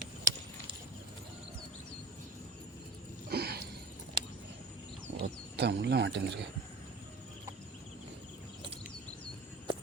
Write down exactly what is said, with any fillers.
ஒத்த முள்ள மாட்டேங்குது.